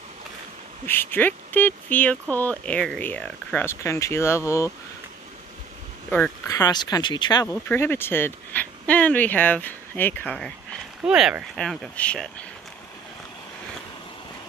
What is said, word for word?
Restricted vehicle area. Cross-country level or cross-country travel prohibited. And we have a car. Whatever. I don't give a shit.